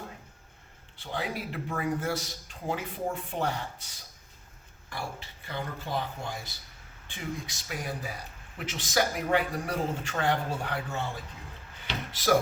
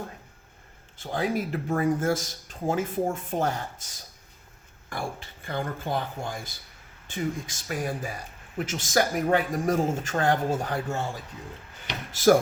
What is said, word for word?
So I need to bring this twenty-four flats out counterclockwise to expand that, which will set me right in the middle of the travel of the hydraulic unit. So